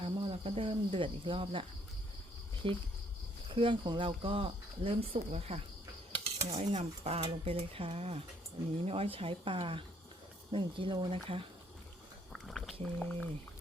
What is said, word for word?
หม้อเราก็เริ่มเดือดอีกรอบละพริกเครื่องของเราก็เริ่มสุกแล้วค่ะแม่อ้อยนำปลาลงไปเลยค่ะวันนี้แม่อ้อยใช้ปลาหนึ่งกิโลนะคะโอเค